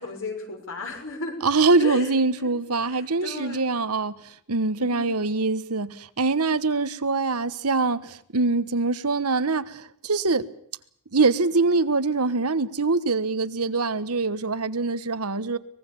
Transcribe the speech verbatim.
重新出发。哦，重新出发，还真是这对。样哦。嗯，非常有嗯。意思。诶，那就是说呀，像嗯，怎么说呢，那就是也是经历过这种很让你纠结的一个阶段，就是有时候还真的是好像是